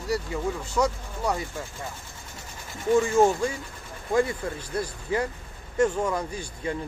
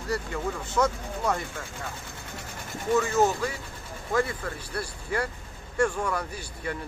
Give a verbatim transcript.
ديال الرصد الله يبارك وريوضي ولي فرج دا زديان ازوران دي زديان